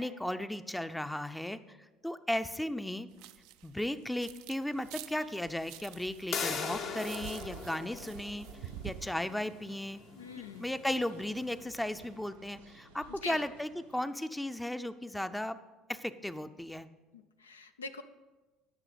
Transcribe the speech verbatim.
Panic already चल रहा है, तो ऐसे में ब्रेक लेते हुए मतलब क्या किया जाए? क्या ब्रेक लेकर वॉक करें या गाने सुनें या चाय-वाय पिएँ? या कई लोग ब्रीदिंग एक्सरसाइज़ भी बोलते हैं। आपको क्या जी। लगता है कि कौन-सी चीज़ है जो कि ज़्यादा इफ़ेक्टिव होती है? देखो